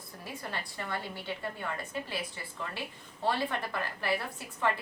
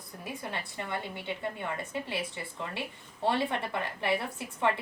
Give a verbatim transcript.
వస్తుంది. సో నచ్చిన వాళ్ళు ఇమీడియట్గా మీ ఆర్డర్స్ని ప్లేస్ చేసుకోండి. Only for the price of six forty